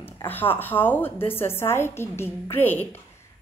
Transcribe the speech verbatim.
how, how the society degrade